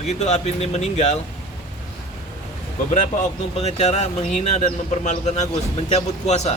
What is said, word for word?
Begitu Apindi meninggal, beberapa oknum pengacara menghina dan mempermalukan Agus, mencabut kuasa.